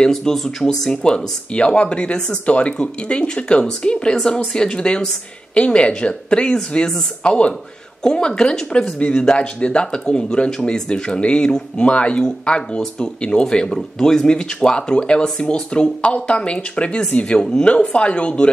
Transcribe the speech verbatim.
dos últimos cinco anos. E ao abrir esse histórico, identificamos que a empresa anuncia dividendos em média três vezes ao ano, com uma grande previsibilidade de Datacom durante o mês de janeiro, maio, agosto e novembro. dois mil e vinte e quatro ela se mostrou altamente previsível, não falhou durante